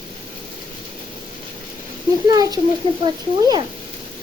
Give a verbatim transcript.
Не знаю, чомусь не працює.